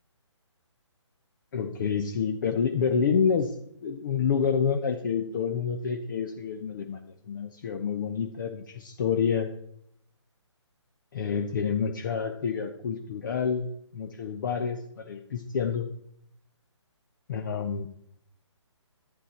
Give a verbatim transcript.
Ok, sí, Berlín, Berlín es un lugar do- al que todo el mundo tiene que ir si vive en Alemania. Es una ciudad muy bonita, mucha historia, eh, tiene mucha actividad cultural, muchos bares para ir pisteando. Am,